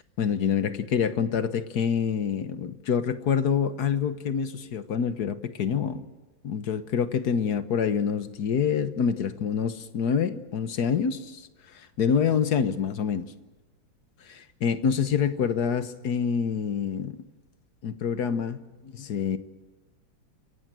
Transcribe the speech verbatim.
Bueno, Gina, mira que quería contarte que yo recuerdo algo que me sucedió cuando yo era pequeño. Yo creo que tenía por ahí unos diez, no mentiras, como unos nueve, once años, de nueve a once años más o menos. Eh, no sé si recuerdas eh, un programa que se